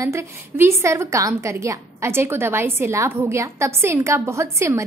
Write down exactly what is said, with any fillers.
मंत्र भी सर्व काम कर गया। अजय को दवाई से लाभ हो गया। तब से इनका बहुत से